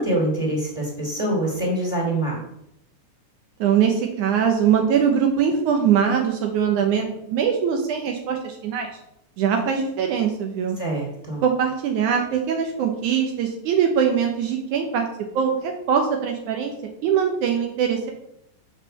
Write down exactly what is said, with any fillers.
Manter o interesse das pessoas sem desanimar. Então, nesse caso, manter o grupo informado sobre o andamento, mesmo sem respostas finais, já faz diferença, viu? Certo. Compartilhar pequenas conquistas e depoimentos de quem participou reforça a transparência e mantém o interesse.